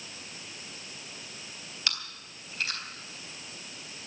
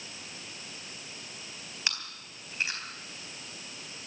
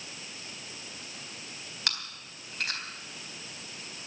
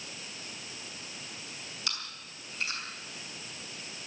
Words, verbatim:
(no speech)